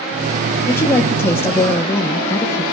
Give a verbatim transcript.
Would you like a taste of oil of lemon out of